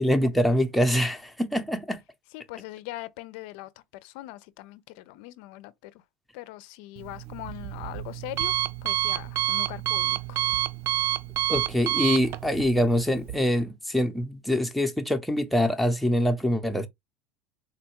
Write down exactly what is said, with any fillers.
Y la invitará a mi casa. Sí, pues eso ya depende de la otra persona, si también quiere lo mismo, ¿verdad? Pero, pero si vas como en algo serio, pues ya, un lugar público. Ok, y, ah, y digamos, en, en- si en- es que he escuchado que invitar a cine en la primera.